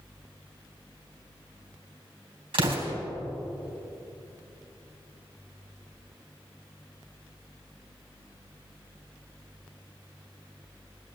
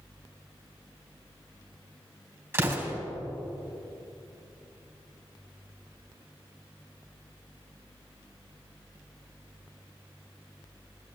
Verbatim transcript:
(no speech)